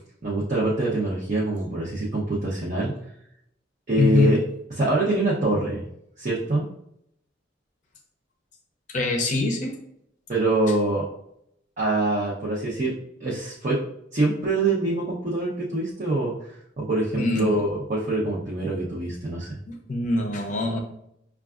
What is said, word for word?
Me gusta la parte de tecnología como por así decir computacional. Ujú. Eh, o sea, ahora tiene una torre, ¿cierto? Eh, sí, sí. Pero, ah, por así decir, es, ¿fue siempre el mismo computador el que tuviste? O, o, por Mm, ejemplo, ¿cuál fue como el primero que tuviste? No sé. no.